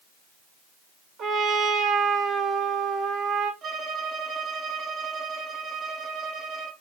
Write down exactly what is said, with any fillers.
(no speech)